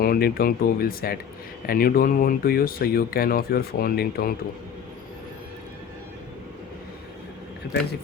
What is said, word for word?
phone ringtone too will set, and you don't want to use, so you can off your phone ringtone too. And friends, if